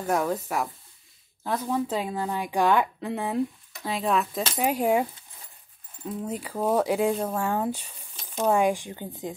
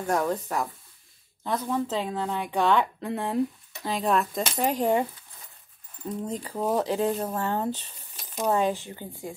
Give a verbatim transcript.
go with stuff. That's one thing that I got. And then I got this right here. Really cool. It is a lounge fly, as you can see.